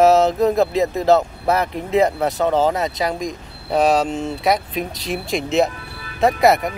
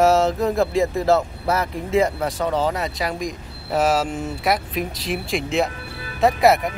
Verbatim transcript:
Uh, gương gập điện tự động, ba kính điện và sau đó là trang bị uh, các phím chím chỉnh điện. Tất cả các